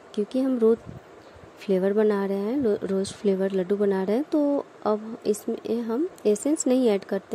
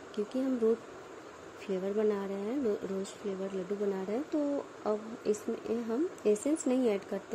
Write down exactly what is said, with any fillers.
क्योंकि हम रोज़ फ्लेवर बना रहे हैं, रोज़ फ्लेवर लड्डू बना रहे हैं, तो अब इसमें हम एसेंस नहीं ऐड करते।